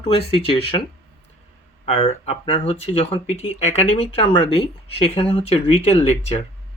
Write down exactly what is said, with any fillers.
Two a situation. আর আপনার হচ্ছে যখন পিটি একাডেমিকটা আমরা দিই সেখানে হচ্ছে রিটেল লেকচার,